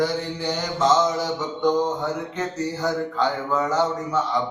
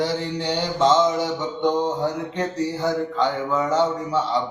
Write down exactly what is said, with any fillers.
કરીને બાળ ભક્તો હર ખેતી હર ખાય વળાવડીમાં